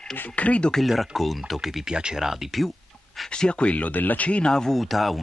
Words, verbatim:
Credo che il racconto che vi piacerà di più sia quello della cena avuta